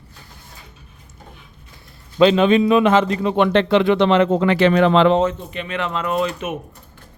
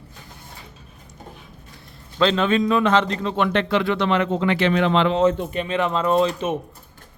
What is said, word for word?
ભાઈ નવીનનો ને હાર્દિકનો કોન્ટેક્ટ કરજો. તમારે કોકને કેમેરા મારવા હોય તો કેમેરા મારવા હોય તો